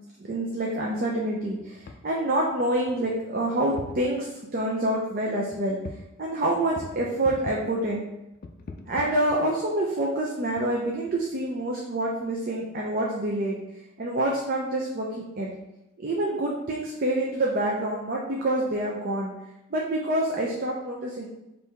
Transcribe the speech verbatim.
things like uncertainty and not knowing like uh, how things turns out well as well, and how much effort I put in. And uh, also my focus narrow, I begin to see most what's missing and what's delayed and what's not just working yet. Even good things fade into the background, not because they are gone, but because I stopped noticing.